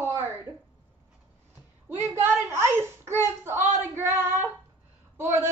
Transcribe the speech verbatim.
card. We've got an Ice Scripts autograph for the